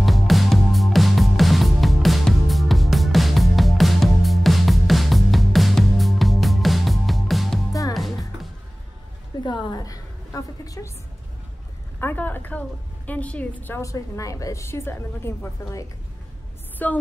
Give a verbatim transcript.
Got outfit pictures. I got a coat and shoes, which I will show you tonight, but it's shoes that I've been looking for for like so